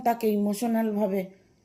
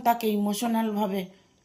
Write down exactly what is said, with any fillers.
তাকে ইমোশনালভাবে